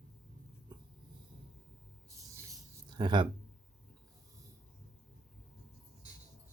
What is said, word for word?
นะครับ